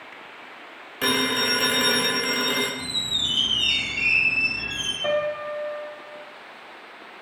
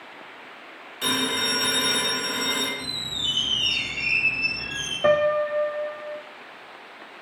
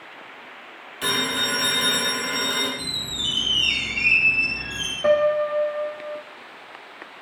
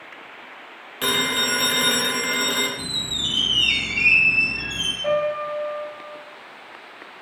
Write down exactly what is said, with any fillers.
(no speech)